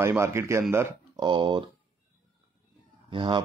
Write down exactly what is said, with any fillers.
Market के अंदर। और यहाँ